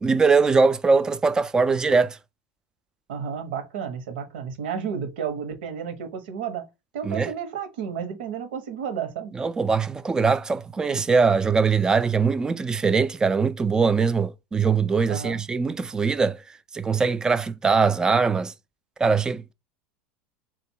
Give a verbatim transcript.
liberando jogos para outras plataformas direto, Aham, bacana, isso é bacana. Isso me ajuda, porque algo, dependendo aqui eu consigo rodar. Tem um P C né? bem fraquinho, mas dependendo eu consigo rodar, sabe? Não, pô, baixa um pouco o gráfico só para conhecer a jogabilidade, que é muito, muito diferente, cara, muito boa mesmo do jogo dois assim, Aham. achei muito fluida. Você consegue craftar as armas. Cara, achei